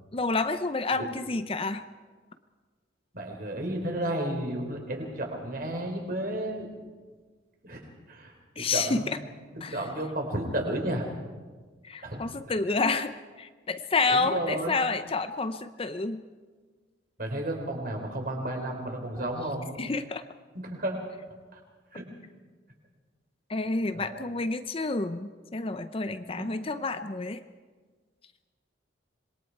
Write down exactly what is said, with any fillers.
Lâu lắm ấy không được ăn cái gì cả. Bạn gợi ý như thế này em đi chọn ngay với bên. Tôi chọn tôi chọn vô phòng sư tử nha. Phòng sư tử à? Tại Đúng sao? Tại rồi. sao lại chọn phòng sư tử? Bạn thấy có con nào mà không ăn ba năm mà nó còn sống không? Ê, bạn thông minh ấy chứ. Chết rồi, tôi đánh giá hơi thấp bạn rồi ấy.